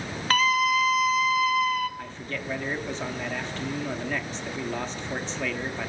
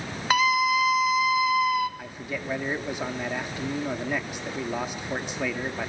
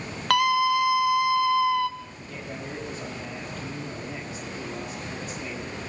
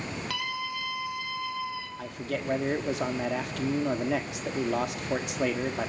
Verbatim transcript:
I forget whether it was on that afternoon or the next that we lost Fort Slater, but